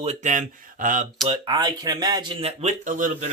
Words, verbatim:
with them, uh, but I can imagine that with a little bit of